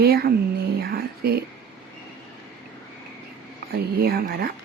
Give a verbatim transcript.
ये हमने यहाँ से और ये हमारा